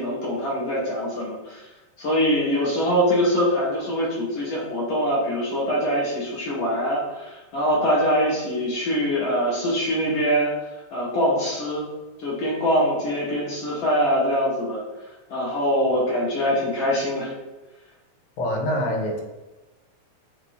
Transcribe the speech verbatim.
能懂他们在讲什么。所以有时候这个社团就是会组织一些活动啊，比如说大家一起出去玩啊，然后大家一起去呃市区那边呃逛吃，就边逛街边吃饭啊这样子的，然后我感觉还挺开心的。哇，那也